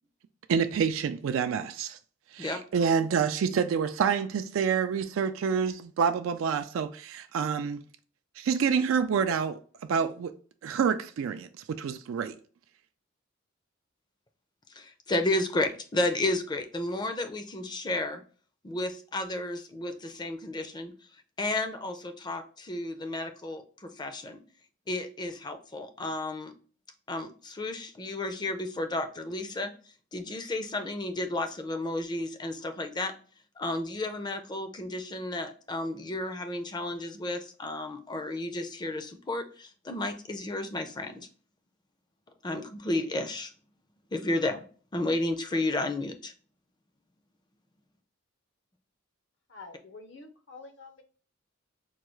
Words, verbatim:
in a patient with M S. Yeah. And uh, she said there were scientists there, researchers, blah, blah, blah, blah. So um, she's getting her word out about what, her experience, which was great. That is great. That is great. The more that we can share with others with the same condition and also talk to the medical profession, it is helpful. Um, um, Swoosh, you were here before Doctor Lisa. Did you say something? You did lots of emojis and stuff like that. Um, do you have a medical condition that um, you're having challenges with, um, or are you just here to support? The mic is yours, my friend. I'm complete-ish, if you're there. I'm waiting for you to unmute. Hi, were you calling on me?